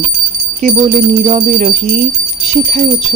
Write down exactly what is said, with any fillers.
কেবল নীরবে রহি শিখায়ছ